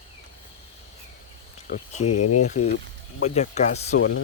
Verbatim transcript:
โอเคนี่คือบรรยากาศสวน